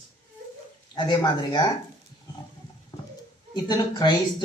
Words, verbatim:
అదే మాదిరిగా ఇతను క్రైస్తవుడు.